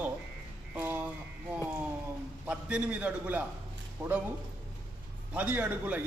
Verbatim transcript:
పద్దెనిమిది అడుగుల పొడవు, పది అడుగుల